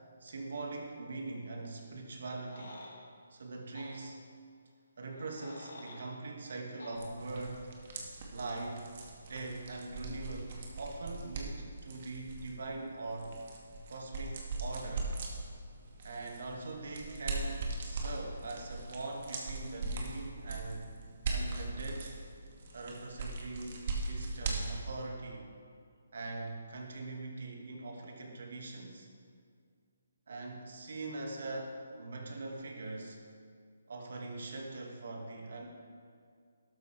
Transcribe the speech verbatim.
symbolic meaning and spirituality. So the trees represents the complete cycle of birth, life, death and renewal, often linked to the divine or cosmic order, and also they can serve as a bond between the living and, and the dead, representing wisdom, authority and continuity in African traditions, and seen as a maternal figures offering shelter for the un-